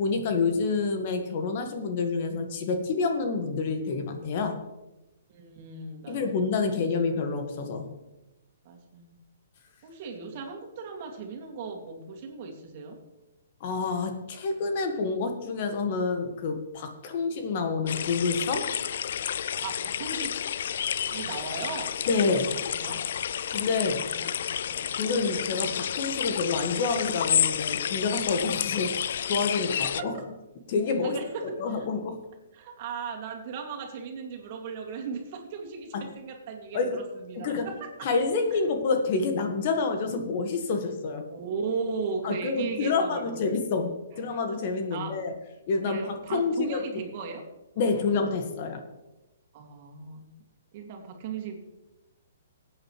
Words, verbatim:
보니까 요즘에 결혼하신 분들 중에서 집에 티비 없는 분들이 되게 많대요. 음, 티비를 맞아요. 본다는 개념이 별로 없어서. 맞아요. 혹시 요새 한국 드라마 재밌는 거 뭐 보시는 거 있으세요? 아, 최근에 본 것 중에서는 그 박형식 나오는 보물섬? 아, 박형식이 나와요? 네. 근데 저는 제가 박형식을 별로 안 좋아하는 줄 알았는데 긴장한다고 다시 좋아지더라고. 되게 멋있더라고. 아, 난 드라마가 재밌는지 물어보려고 그랬는데 박형식이 잘생겼다는 얘기를 아니, 들었습니다. 그러니까 잘생긴 것보다 되게 남자다워져서 멋있어졌어요. 오, 아, 그 그리고 얘기 드라마도 얘기해서. 재밌어. 드라마도 아, 재밌는데 일단 네, 다 종영이 박형식은 된 거예요? 네, 종영됐어요. 아, 일단 박형식